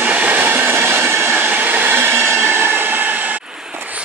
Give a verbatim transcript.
(no speech)